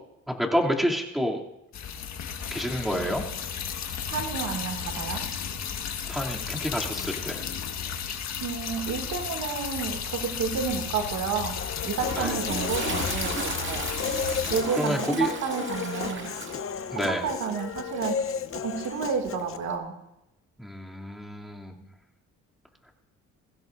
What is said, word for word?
아, 몇 밤 며칠씩 또 계시는 거예요? 삼 일 아니면 가봐요? 산에 캠핑 가셨을 때. 음, 일 때문에 저도 길게는 못 가고요. 이, 삼 일 정도? 그러면 거기, 네. 가면 사실은 좀 지루해지더라고요. 음,